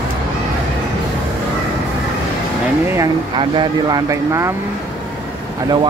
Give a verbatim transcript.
Nah, ini yang ada di lantai enam ada